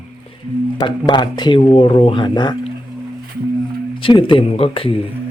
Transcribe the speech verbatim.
ตักบาตรเทโวโรหณะชื่อเต็มก็คือ